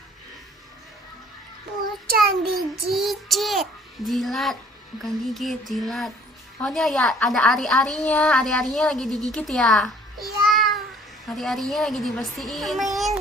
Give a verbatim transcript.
Bukan digigit. Jilat, bukan gigit, jilat. Oh dia ya ada ari-arinya, ari-arinya lagi digigit ya? Iya. Ari-arinya lagi dibersihin.